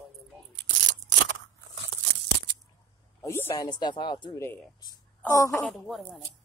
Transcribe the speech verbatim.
Oh, you finding stuff all through there. Oh, uh-huh. I got the water running.